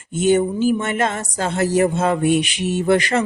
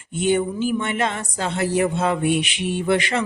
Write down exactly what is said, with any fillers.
येऊनी मला सहाय्य व्हावे शिव शंकर.